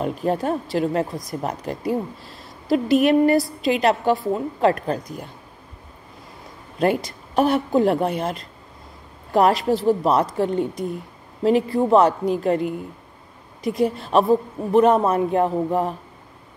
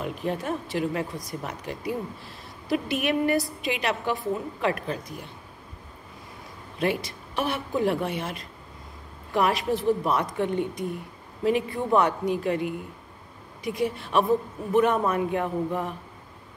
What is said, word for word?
Call किया था, चलो मैं खुद से बात करती हूँ। तो डीएम ने स्ट्रेट आपका फ़ोन कट कर दिया, राइट। अब आपको लगा यार काश मैं उसको बात कर लेती, मैंने क्यों बात नहीं करी, ठीक है। अब वो बुरा मान गया होगा,